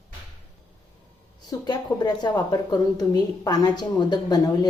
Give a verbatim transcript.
सुक्या खोबऱ्याचा वापर करून तुम्ही पानाचे मोदक बनवले